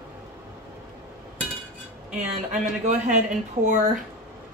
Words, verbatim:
And I'm going to go ahead and pour